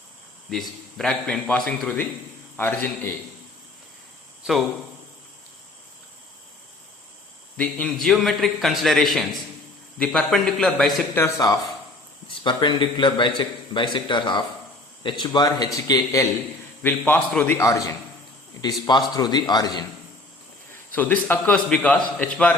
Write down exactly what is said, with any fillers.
this bragg plane passing through the origin A. So, the, in geometric considerations, the perpendicular bisectors of this perpendicular bisect, bisectors of H bar H K L will pass through the origin. It is passed through the origin. So this occurs because H bar